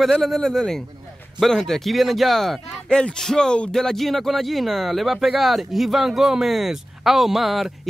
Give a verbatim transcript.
Dele, dele, dele. Bueno, gente, aquí viene ya el show de la Gina con la Gina. Le va a pegar Iván Gómez a Omar.